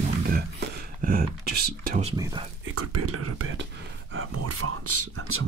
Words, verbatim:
on there uh, just tells me that it could be a little bit uh, more advanced and some